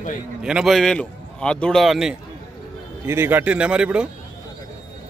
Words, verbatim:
ఎనభై వేలు ఆ దూడ అన్ని. ఇది కట్టిందే మరి ఇప్పుడు?